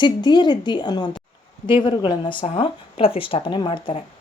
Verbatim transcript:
ಸಿದ್ಧಿ ರಿದ್ಧಿ ಅನ್ನುವಂಥ ದೇವರುಗಳನ್ನು ಸಹ ಪ್ರತಿಷ್ಠಾಪನೆ ಮಾಡ್ತಾರೆ.